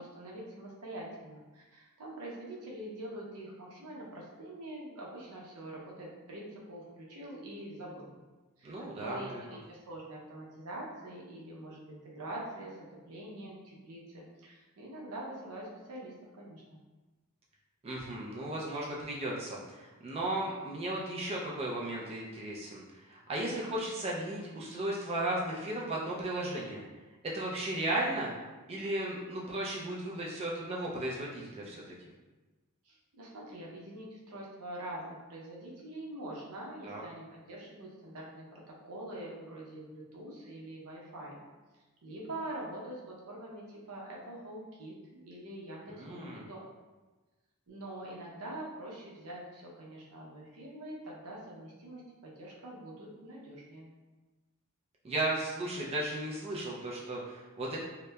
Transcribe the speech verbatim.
установить самостоятельно. Там производители делают их максимально простыми. Обычно все работает по принципу «включил и забыл». Ну Ну да, и верно. какие-то сложные автоматизации или, может, интеграции с отоплением теплицы иногда вызывают специалистов, конечно. Мгм. Ну, возможно, придется. Но мне вот еще какой момент интересен. А если хочется объединить устройства разных фирм в одно приложение, это вообще реально? Или, ну, проще будет выбрать все от одного производителя все-таки? Но смотри, объединить устройства разных производителей можно, если Так. они поддерживают стандартные протоколы вроде Bluetooth или Wi-Fi, либо работают с платформами типа Apple HomeKit или Яндекс Умный М. дом. Но иногда проще взять все, конечно, одной фирмой, тогда совместимость и поддержка будут надежнее. Я, слушай, даже не слышал то, что вот